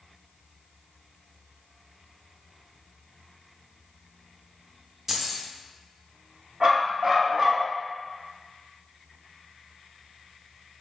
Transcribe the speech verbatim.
(no speech)